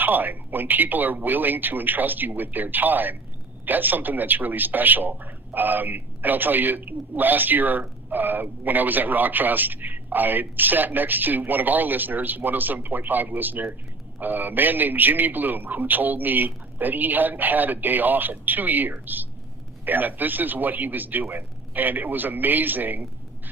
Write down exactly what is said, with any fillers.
time. When people are willing to entrust you with their time, that's something that's really special. Um, and I'll tell you, last year uh, when I was at Rockfest, I sat next to one of our listeners, one oh seven point five listener, uh, a man named Jimmy Bloom, who told me that he hadn't had a day off in two years, yeah. and that this is what he was doing. And it was amazing